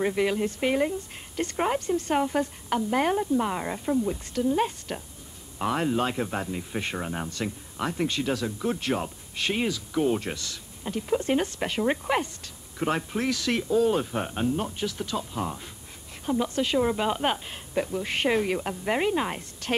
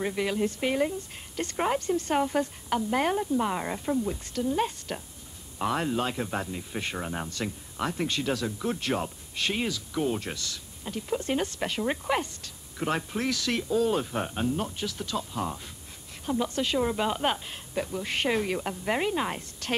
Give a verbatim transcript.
reveal his feelings, describes himself as a male admirer from Wixton, Leicester. I like Evadne Fisher announcing. I think she does a good job. She is gorgeous. And he puts in a special request. Could I please see all of her and not just the top half? I'm not so sure about that, but we'll show you a very nice tape.